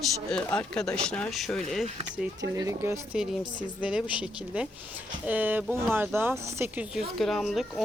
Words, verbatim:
Arkadaşlar şöyle zeytinleri göstereyim sizlere bu şekilde. Bunlar da sekiz yüz gramlık